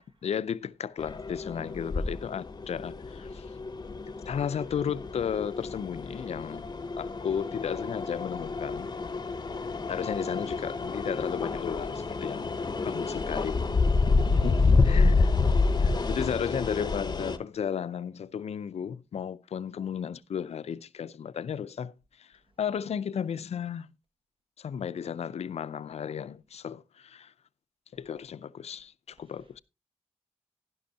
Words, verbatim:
Ya di dekat lah, di Sungai Gilbert itu ada salah satu rute tersembunyi yang aku tidak sengaja menemukan. Harusnya di sana juga tidak terlalu banyak ular seperti yang kamu sukai. Jadi seharusnya daripada perjalanan satu minggu maupun kemungkinan sepuluh hari jika jembatannya rusak, harusnya kita bisa sampai di sana lima enam harian. So, itu harusnya bagus, cukup bagus.